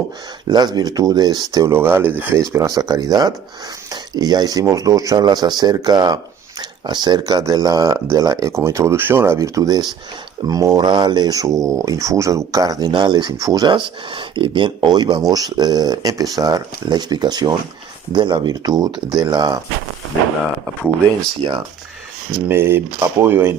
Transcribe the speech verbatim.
las virtudes teologales de fe, esperanza, caridad. Y ya hicimos dos charlas acerca, acerca de la, de la, como introducción a virtudes morales o infusas o cardenales infusas. Y bien, hoy vamos a eh, empezar la explicación de la virtud de la, de la prudencia. Me apoyo en